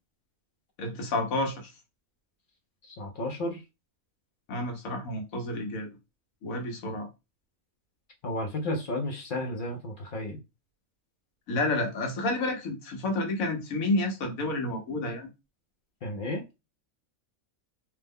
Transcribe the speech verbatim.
التسعتاشر. تسعتاشر. أنا بصراحة منتظر إجابة وبسرعة. هو على فكرة السؤال مش سهل زي ما انت متخيل. لا لا لا، أصل خلي بالك في في الفترة دي كانت مين يا اسطى الدول اللي موجودة يعني؟ كان ايه؟